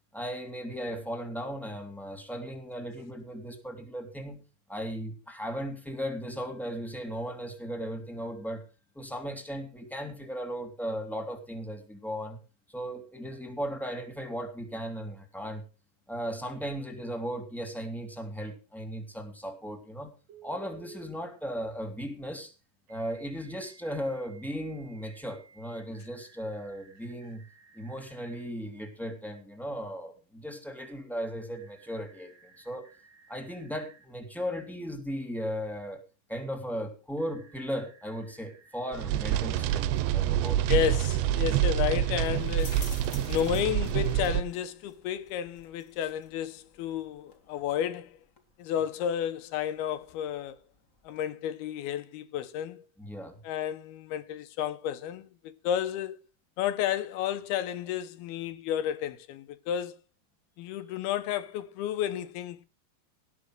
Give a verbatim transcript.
I maybe I have fallen down. I am uh, struggling a little bit with this particular thing. I haven't figured this out, as you say. No one has figured everything out, but to some extent, we can figure out a lot of things as we go on. So it is important to identify what we can and can't. Uh, sometimes it is about, yes, I need some help. I need some support. You know, all of this is not uh, a weakness. Uh, it is just uh, being mature. You know, it is just uh, being emotionally literate, and you know just a little, as I said, maturity, I think. So I think that maturity is the uh, kind of a core pillar, I would say, for mental strength as a whole. Yes, yes, you're right. And uh, knowing which challenges to pick and which challenges to avoid is also a sign of uh, a mentally healthy person Yeah. and mentally strong person, because uh, not all all challenges need your attention, because you do not have to prove anything